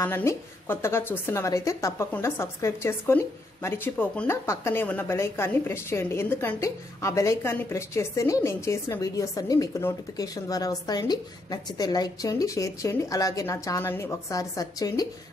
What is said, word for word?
ఛానల్ని కొత్తగా చూస్తున్న వారైతే తప్పకుండా సబ్స్క్రైబ్ చేసుకొని మర్చిపోకుండా పక్కనే ఉన్న బెల్ ఐకాన్ని ప్రెస్ చేయండి. ఎందుకంటే ఆ బెల్ ఐకాన్ని ప్రెస్ చేస్తేనే నేను చేసిన వీడియోస్ అన్ని మీకు నోటిఫికేషన్ ద్వారా వస్తాయండి. నచ్చితే లైక్ చేయండి, షేర్ చేయండి. అలాగే నా ఛానల్ని ఒకసారి సెర్చ్ చేయండి.